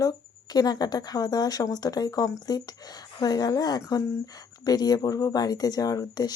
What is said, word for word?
কেনাকাটা খাওয়া দাওয়া সমস্তটাই কমপ্লিট হয়ে গেল। এখন বেরিয়ে পড়বো বাড়িতে যাওয়ার উদ্দেশ্যে।